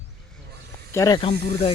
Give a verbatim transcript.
ક્યારે કામ પૂરું થાય